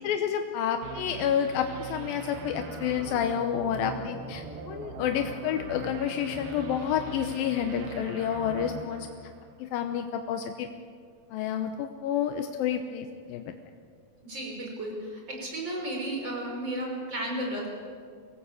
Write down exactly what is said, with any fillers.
इस तरह से जब आपके अ, आपके सामने ऐसा कोई एक्सपीरियंस आया हो और आपने उन डिफ़िकल्ट कन्वर्सेशन को बहुत ईज़िली हैंडल कर लिया हो और रिस्पॉन्स आपकी फैमिली का पॉजिटिव आया हो, तो वो स्टोरी प्लीज़ मुझे बताएँ? जी, बिल्कुल। एक्चुअली ना मेरी अ, मेरा प्लान बन रहा था